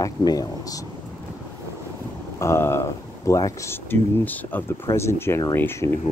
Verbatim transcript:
black males, uh, black students of the present generation who